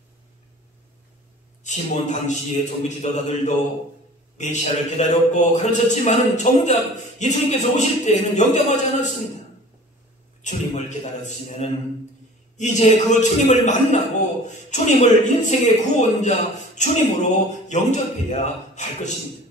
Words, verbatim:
시몬 당시에 종교 지도자들도 메시아를 기다렸고 가르쳤지만 정작 예수님께서 오실 때에는 영접하지 않았습니다. 주님을 기다렸으면 이제 그 주님을 만나고 주님을 인생의 구원자 주님으로 영접해야 할 것입니다.